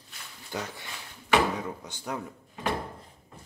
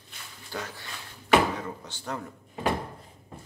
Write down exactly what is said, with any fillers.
Так, камеру поставлю.